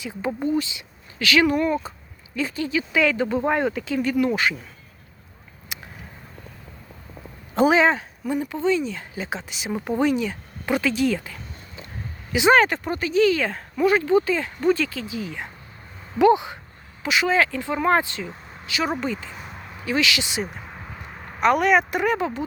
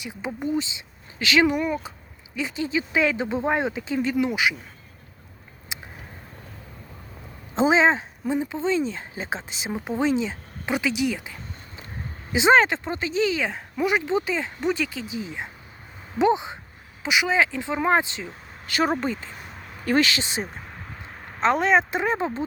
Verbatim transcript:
цих бабусь, жінок, їхніх дітей добиваю таким відношенням. Але ми не повинні лякатися, ми повинні протидіяти. І знаєте, в протидії можуть бути будь-які дії. Бог пошле інформацію, що робити, і вищі сили. Але треба бути